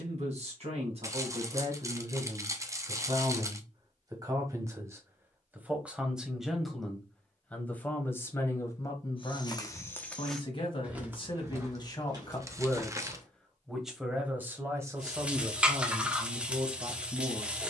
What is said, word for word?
Timbers strain to hold the dead and the villain, the ploughmen, the carpenters, the fox-hunting gentlemen, and the farmers smelling of mud and brandy, join together in syllabing the sharp-cut words, which forever slice asunder time and brought back more.